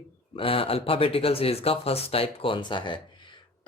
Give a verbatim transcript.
Alphabetical series का first type कौन सा है?